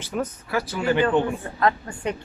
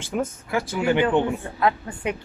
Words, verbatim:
Kaç yılında emekli oldunuz? altmış sekiz.